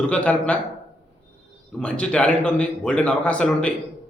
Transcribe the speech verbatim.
దుర్గా కల్పన, మంచి టాలెంట్ ఉంది, గోల్డెన్ అవకాశాలు ఉంటాయి.